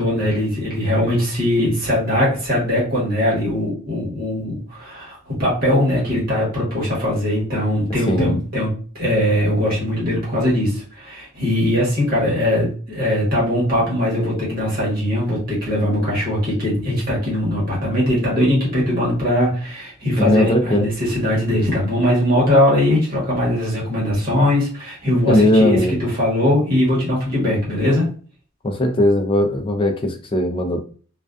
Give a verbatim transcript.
né? Ele, ele realmente se, se, adapta, se adequa, né, ali o, o, o, o papel, né, que ele está proposto a fazer. Então, tem, um- tem, um- Sim. tem, um- é, eu gosto muito dele por causa disso. E assim, cara, é, é, tá bom o papo, mas eu vou ter que dar uma saidinha, eu vou ter que levar meu cachorro aqui, que a gente tá aqui no, no apartamento, ele tá doidinho aqui perturbando pra ir fazer Não, as tranquilo. necessidades dele, tá bom? Mas uma outra hora aí a gente troca mais essas recomendações, eu vou Beleza, assistir meu esse que tu amigo. falou e vou te dar um feedback, beleza? Com certeza. Vou, vou ver aqui isso que você mandou.